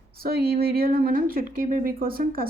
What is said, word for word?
so ఈ వీడియోలో మనం చుట్కీ బేబీ కోసం కస్